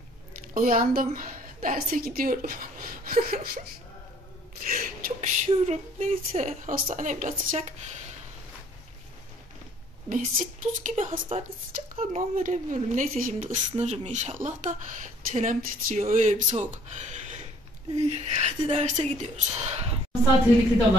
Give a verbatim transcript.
Uyandım. Derse gidiyorum. Çok üşüyorum. Neyse, hastane biraz sıcak. Mescit buz gibi, hastane sıcak, anlam veremiyorum. Neyse, şimdi ısınırım inşallah da çenem titriyor, öyle bir soğuk. Hadi derse gidiyoruz. Sağ tehlikeli olan